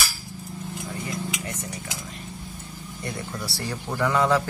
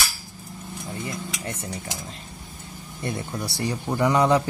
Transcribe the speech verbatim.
और ये ऐसे निकालना है। ये देखो दोस्तों, ये पुराना वाला